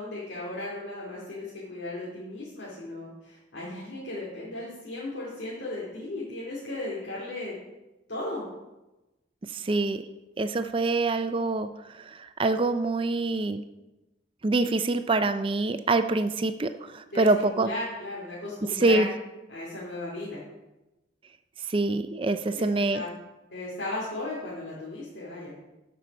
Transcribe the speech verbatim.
de que ahora no nada más tienes que cuidar de ti misma, sino hay alguien que depende al cien por ciento de ti y tienes que dedicarle todo. Sí, eso fue algo algo muy difícil para mí al principio, De pero asimilar, poco claro, de acostumbrar sí, a esa nueva vida. sí, ese se Sí, porque me estabas estabas joven cuando la tuviste, vaya.